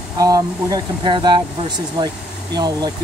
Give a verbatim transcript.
Um, we're going to compare that versus like, you know, like